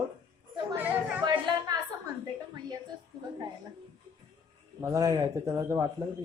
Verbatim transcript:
वडिलांना असं म्हणते का मग याच तुला खायला मला काय खायचं त्याला तर वाटलं